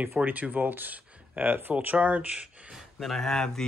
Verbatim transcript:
forty-two volts at full charge. Then I have the